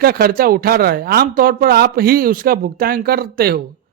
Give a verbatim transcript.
का खर्चा उठा रहा है, आमतौर पर आप ही उसका भुगतान करते हो।